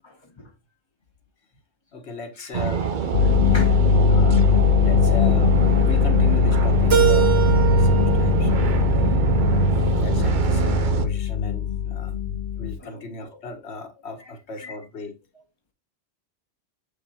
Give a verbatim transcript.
Okay, let's uh, let's uh, we continue this topic uh, sometimes. Let's end this uh, conversation and uh, we'll continue after uh, af- after a short break.